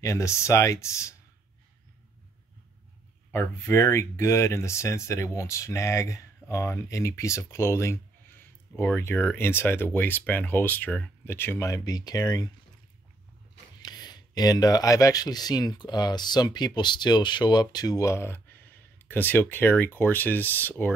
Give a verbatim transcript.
and the sights are very good in the sense that it won't snag on any piece of clothing or your inside the waistband holster that you might be carrying. And uh, I've actually seen uh, some people still show up to uh, concealed carry courses or